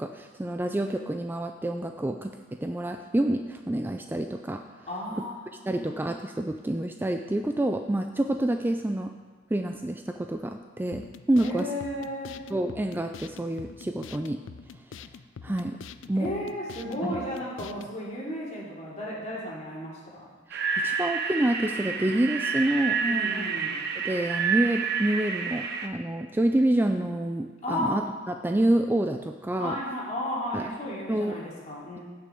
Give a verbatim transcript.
かそのラジオ局に回って音楽をかけてもらうようにお願いしたりとかブックしたりとかアーティストブッキングしたりっていうことを、まあ、ちょこっとだけそのフリーランスでしたことがあって音楽はと縁があってそういう仕事に、はい、もうえー、すごいじゃあなんかもうすごい有名人とか誰誰さんに会いました？一番大きなアーティストだとイギリスの、うん、でニューウェーブのあのジョイディビジョンのあのあったニューオーダーとか、はいはい、ああ、そういうじゃないですか。